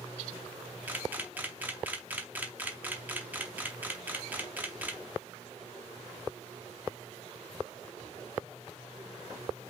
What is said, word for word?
(no speech)